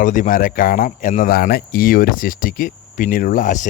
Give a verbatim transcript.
പാർവതിമാരെ കാണാം എന്നതാണ് ഈ ഒരു സൃഷ്ടിക്ക് പിന്നിലുള്ള ആശയം.